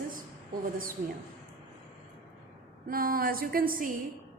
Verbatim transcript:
over the smear. Now as you can see,